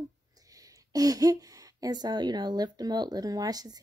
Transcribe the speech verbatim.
And so, you know, lift him up, let him wash his